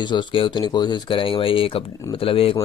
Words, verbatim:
सोच के उतनी कोशिश करेंगे भाई, एक मतलब एक